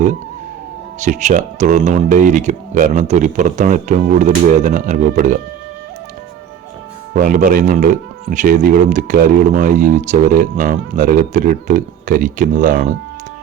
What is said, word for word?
ശിക്ഷ തുടർന്നുകൊണ്ടേയിരിക്കും. കാരണം തൊലിപ്പുറത്താണ് ഏറ്റവും കൂടുതൽ വേദന അനുഭവപ്പെടുക. ഖുർആനിൽ പറയുന്നുണ്ട്, നിഷേധികളും ധിക്കാരികളുമായി ജീവിച്ചവരെ നാം നരകത്തിലിട്ട് കരിക്കുന്നതാണ്